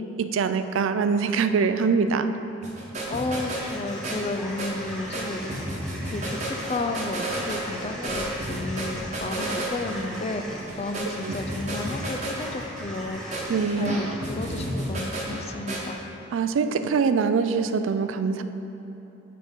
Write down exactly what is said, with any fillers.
있지 않을까라는 생각을 합니다. 어, 제가 있는 그 독특한 거 어떻게 나도 못했는데 마음이 진짜 정말 편해졌고요. 네. 다양하게 들어주셔서 너무 고맙습니다. 아, 솔직하게 나눠주셔서 너무 감사합니다.